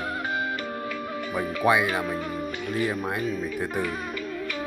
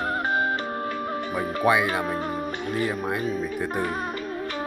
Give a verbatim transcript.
Mình quay là mình lia máy mình, mình từ từ